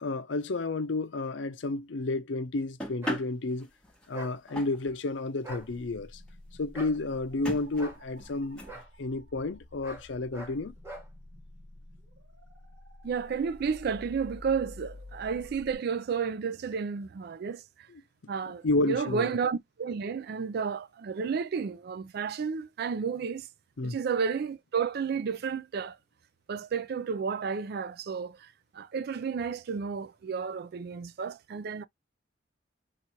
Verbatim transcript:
Uh, also, I want to uh, add some late twenties, twenty twenties, uh, and reflection on the thirty years. So, please, uh, do you want to add some any point, or shall I continue? Yeah, can you please continue because I see that you're so interested in uh, just uh, you know Evolution, yeah. going down the lane and uh, relating um, fashion and movies, which Hmm. is a very totally different uh, perspective to what I have. So uh, it will be nice to know your opinions first, and then